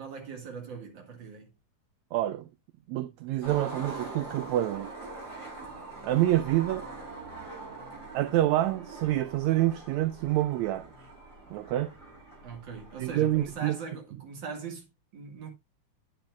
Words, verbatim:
Qual é que ia ser a tua vida a partir daí? Olha, vou-te dizer mais ou menos aquilo que eu planejo. A minha vida, até lá, seria fazer investimentos imobiliários. Ok? Ok. Ou seja, Então, começares, a- começares isso no